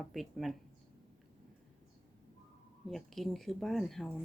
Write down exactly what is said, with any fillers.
ปิดมันอยากกินคือบ้านเฮา